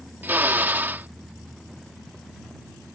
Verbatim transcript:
(no speech)